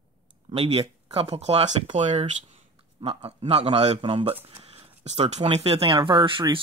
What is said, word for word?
maybe a couple classic players. Not, not going to open them, but it's their twenty-fifth anniversary.